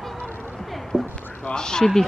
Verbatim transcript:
Should be